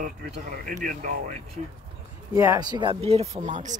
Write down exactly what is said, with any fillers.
We took an Indian doll, ain't she? Yeah, she got beautiful marks.